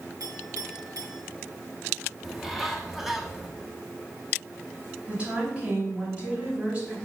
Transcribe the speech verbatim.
The time came when two diverse